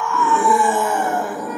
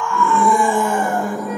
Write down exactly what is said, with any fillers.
(no speech)